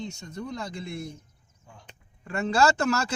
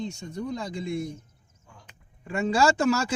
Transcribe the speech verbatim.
सजवू लागले, रंगात माखली